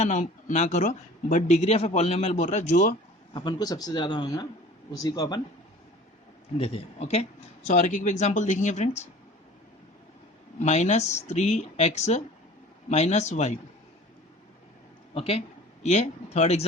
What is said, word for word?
ना, ना करो, but degree of a polynomial बोल रहा है जो अपन को सबसे ज़्यादा होगा उसी को अपन देते। ओके, सो और एक एग्जाम्पल देखेंगे friends, minus three x minus Y. Okay, ये थर्ड एग्जाम्पल